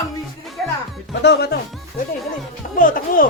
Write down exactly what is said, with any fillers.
Bato, bato. Dali, dali. Takbo, takbo.